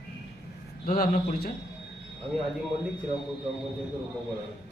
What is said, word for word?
দাদা আপনার পরিচয়? আমি আজিম মল্লিক, শ্রীরামপুর গ্রাম পঞ্চায়েতের উপপ্রধান।